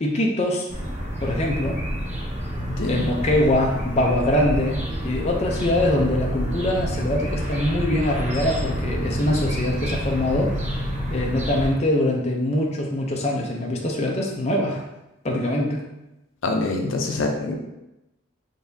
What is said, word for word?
Iquitos, por ejemplo, en Sí. Moquegua, Bagua Grande y otras ciudades donde la cultura selvática está muy bien arraigada porque es una sociedad que se ha formado eh, netamente durante muchos, muchos años. En cambio, esta ciudad es nueva, prácticamente. Ok, entonces